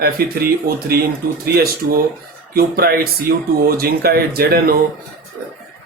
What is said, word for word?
F E three O three into three H two O, cuprite C you two O, zincite Z N O,